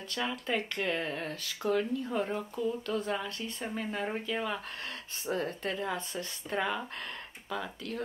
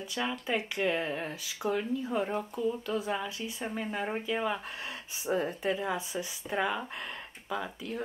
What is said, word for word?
Začátek školního roku, to září, se mi narodila teda sestra pátého